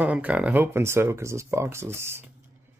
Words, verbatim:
I'm kind of hoping so, because this box is